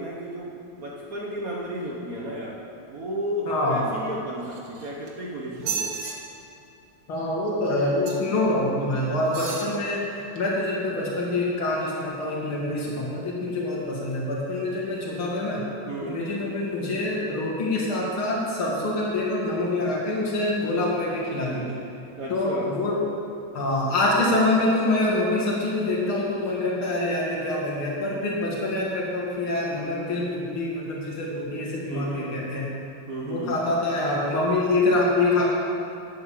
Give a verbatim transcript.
बचपन की मेमोरीज होती है ना यार, वो ऐसे नहीं बन सकती चाहे कितनी कोशिश करो। हाँ वो तो है, वो नो प्रॉब्लम है। और बचपन में मैं तो जब भी बचपन की एक कहानी सुनाता हूँ, एक मेमोरी सुनाऊंगा जो मुझे बहुत पसंद है। बचपन में जब मैं छोटा था ना, तो मेरी मम्मी मुझे रोटी के साथ साथ सरसों का तेल और नमक लगा के मुझे गोला बना के खिलाती थी। तो अच्छा। वो हाँ, आज के समय में तो मैं रोटी सब्जी को देखता हूँ तो मुझे लगता है यार ये क्या बन गया, पर फिर बचपन याद करता हूँ कि यार मतलब तिल कुट्टी, मतलब जिसे रोटी ऐसे घुमा के कहते हैं, वो हम्म खाता था यार। मम्मी एक रात एक